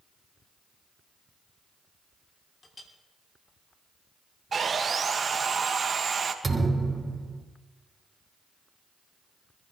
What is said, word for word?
(no speech)